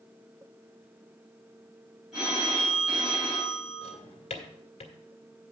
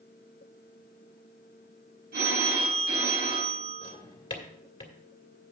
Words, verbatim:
(no speech)